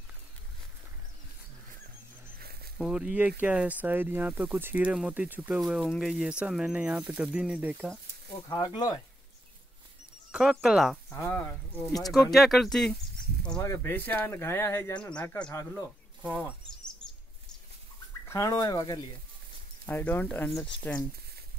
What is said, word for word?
और ये क्या है, शायद यहाँ पे कुछ हीरे मोती छुपे हुए होंगे। ये सब मैंने यहाँ पे कभी नहीं देखा। वो खागलो है, खकला। हाँ, वो इसको क्या करती? हमारे भैंसा गाया है जानो नाका खागलो खोवा खानो है वगैरह लिए। I don't understand.